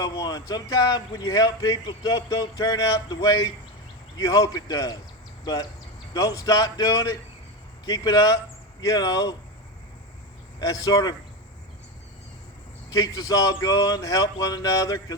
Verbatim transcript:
One. Sometimes when you help people, stuff don't turn out the way you hope it does. But don't stop doing it. Keep it up. You know, that sort of keeps us all going, help one another.